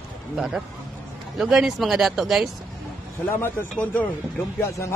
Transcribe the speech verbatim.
Sarap. Lugar nis mga dato guys. Salamat sa sponsor, lumpia sa